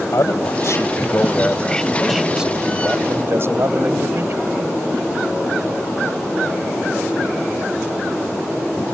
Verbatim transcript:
harder one. She can go wherever she wishes and do that, and there's another individual.